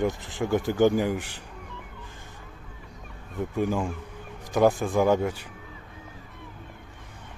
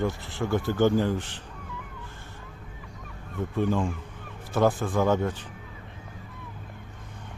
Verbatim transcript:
Od przyszłego tygodnia już wypłyną w trasę zarabiać